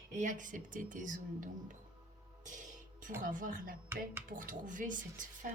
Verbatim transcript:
et accepter tes zones d'ombre pour avoir la paix, pour trouver cette femme